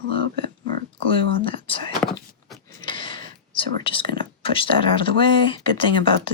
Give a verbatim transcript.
a little bit more glue on that side. So we're just going to push that out of the way. Good thing about this